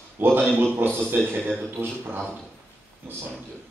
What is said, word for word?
Вот они будут просто стоять, хотя это тоже правда, на самом деле.